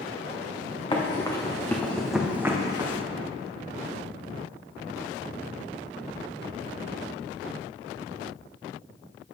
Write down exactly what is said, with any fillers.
(no speech)